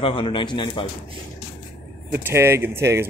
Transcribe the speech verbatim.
five hundred, nineteen ninety-five. The tag, the tag is